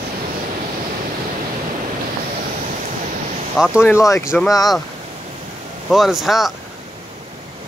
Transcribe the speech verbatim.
اعطوني لايك جماعة. هون اسحاق.